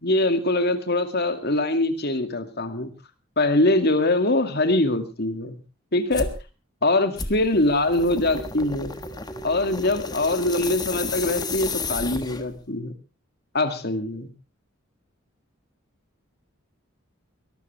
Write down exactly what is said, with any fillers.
ये हमको लगा थोड़ा सा लाइन ही चेंज करता हूँ। पहले जो है वो हरी होती है, ठीक है, और फिर लाल हो जाती है, और जब और लंबे समय तक रहती है तो काली हो जाती है। अब सही है।